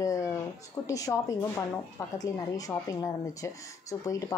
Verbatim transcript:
குட்டி ஷாப்பிங்கும் பண்ணோம். பக்கத்துலேயே நிறைய ஷாப்பிங்லாம் இருந்துச்சு. ஸோ போயிட்டு